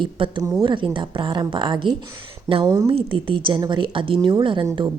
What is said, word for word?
ಇಪ್ಪತ್ತ್ಮೂರರಿಂದ ಪ್ರಾರಂಭ ಆಗಿ ನವಮಿ ತಿಥಿ ಜನವರಿ ಹದಿನೇಳರಂದು